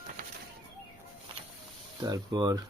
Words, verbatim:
তারপর